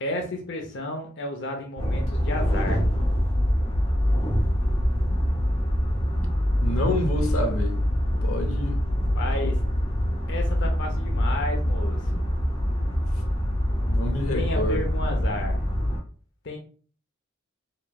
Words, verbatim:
Essa expressão é usada em momentos de azar. Não vou saber. Pode. Mas essa tá fácil demais, moço. Não me recordo. Tem a ver com azar. Tem